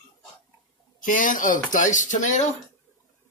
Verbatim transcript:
can of diced tomato.